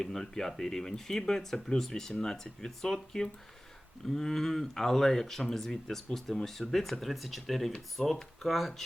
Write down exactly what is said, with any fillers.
нуль цілих п'ять рівень фіби, це плюс вісімнадцять відсотків. Але якщо ми звідти спустимо сюди, це тридцять чотири відсотки